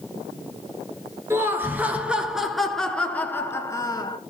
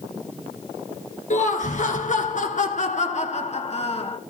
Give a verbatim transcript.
(no speech)